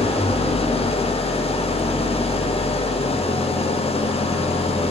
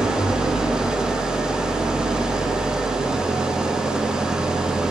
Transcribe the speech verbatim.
(no speech)